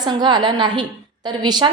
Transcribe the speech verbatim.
संघ आला नाही तर विशाल